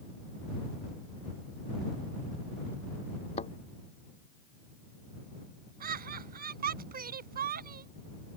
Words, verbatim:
That's pretty funny.